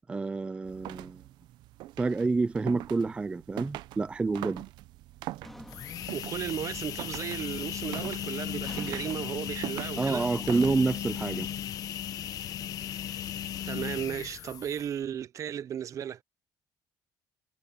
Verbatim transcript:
آه فجأة يجي يفهمك كل حاجة، فاهم؟ لا حلو بجد. وكل المواسم طب زي الموسم الاول كلها بيبقى فيه جريمه وهو بيحلها وكده؟ اه اه كلهم نفس الحاجة. تمام ماشي. طب ايه التالت بالنسبه لك؟